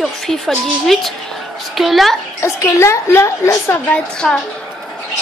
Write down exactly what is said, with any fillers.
sur FIFA dix-huit, parce que là, parce que là, là, là, ça va être à